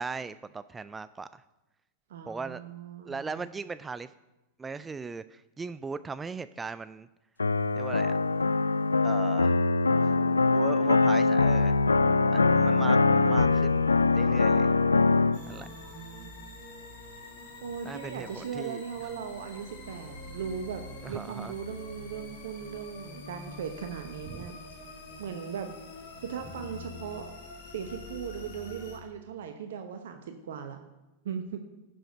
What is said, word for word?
ได้ผลตอบแทนมากกว่าผมว่าแล้วแล้วมันยิ่งเป็นทาริฟมันก็คือยิ่งบูสต์ทำให้เหตุการณ์มันเรียกว่าอะไรอ่ะเอ่อโอเวอร์โอเวอร์ไพรส์เออมันมันมากมากขึ้นเรื่อยๆเลยนั่นแหละน่าเป็นเหตุผลที่เพราะว่าเราอายุสิบแปดรู้แบบมีความรู้เรื่องเรื่องหุ้นเรื่องการเทรดขนาดนี้เนี่ยเหมือนแบบคือถ้าฟังเฉพาะสิ่งที่พูดโดยไม่รู้ว่าอายุเท่าไหร่พี่เดาว่าสามสิบกว่าละ